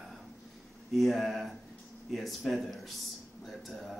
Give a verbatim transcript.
uh, he, uh, he has feathers that uh,